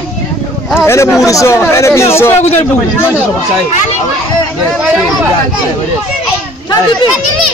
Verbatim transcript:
Ene buri so, ene bi so.